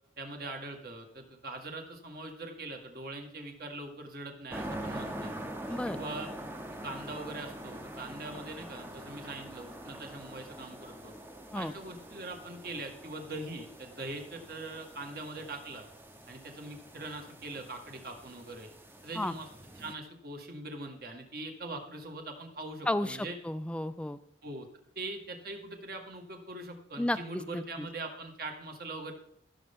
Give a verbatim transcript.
त्यामध्ये आढळतं. तर गाजराचा समावेश जर केला तर डोळ्यांचे विकार लवकर जडत नाही असं पण म्हणतात बरं. किंवा कांदा वगैरे असतो. तर कांद्यामध्ये नाही का जसं मी सांगितलं उष्णता शमवायचं काम करतो. तर हो. अशा गोष्टी जर आपण केल्या किंवा दही, त्या दहीचं जर कांद्यामध्ये टाकलं आणि त्याचं मिश्रण असं केलं काकडी कापून वगैरे, तर त्याची हां. मस्त छान अशी कोशिंबीर बनते आणि ती एका भाकरीसोबत आपण खाऊ खाऊ शकतो. म्हणजे शकतो. हो, हो. हो, तर ते त्याचाही कुठेतरी आपण उपयोग करू शकतो आणि नक्कीच, चिमूटभर नक्कीच. त्यामध्ये आपण चाट मसाला वगैरे